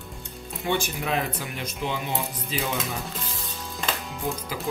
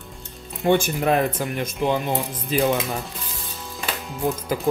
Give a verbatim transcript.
Очень нравится мне, что оно сделано вот в такой